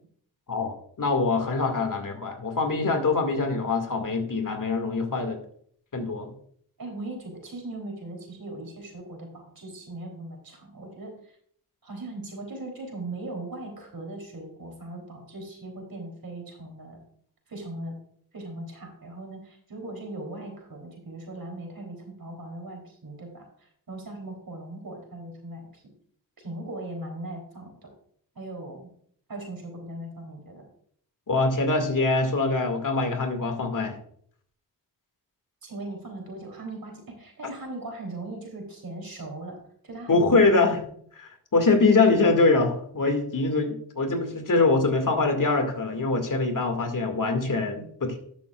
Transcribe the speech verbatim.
哦，那我很少看到蓝莓坏，我放冰箱都放冰箱里的话，草莓比蓝莓容易坏的更多。哎，我也觉得，其实你有没有觉得，其实有一些水果的保质期没有那么长？我觉得好像很奇怪，就是这种没有外壳的水果，反而保质期会变得非常的、非常的、非常的差。然后呢，如果是有外壳的，就比如说蓝莓，它有一层薄薄的外皮，对吧？然后像什么火龙果，它有一层外皮，苹果也蛮耐放的。还有还有什么水果比较耐放？你觉得？我前段时间说了个，我刚把一个哈密瓜放坏，请问你放了多久？哈密瓜鸡，哎，但是哈密瓜很容易就是甜熟了，就它很不容易。会的，我现在冰箱里现在就有，我已经准，我这不是这是我准备放坏的第二颗了，因为我切了一半，我发现完全不甜，